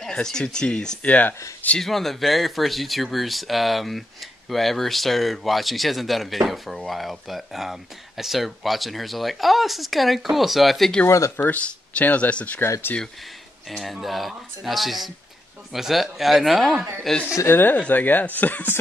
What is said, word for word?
has, has two, two T's. T's. Yeah. She's one of the very first YouTubers um, who I ever started watching. She hasn't done a video for a while, but um, I started watching hers. I was like, oh, this is kind of cool. So I think you're one of the first channels I subscribed to. And Aww, uh, now honor. she's... What's that? I know. It's, it is, I guess.